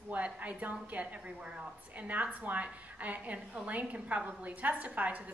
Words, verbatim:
what I don't get everywhere else. And that's why, I, and Elaine can probably testify to this,